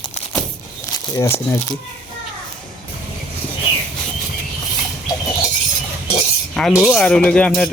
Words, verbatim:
আসেন আর কি। আলু আর ওই লগে আপনার